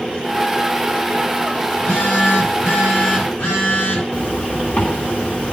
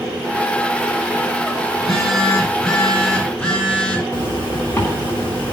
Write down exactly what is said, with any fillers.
(no speech)